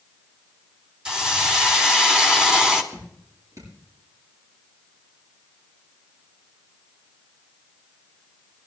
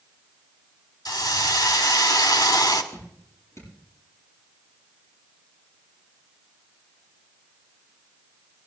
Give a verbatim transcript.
(no speech)